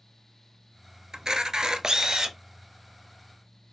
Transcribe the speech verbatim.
(no speech)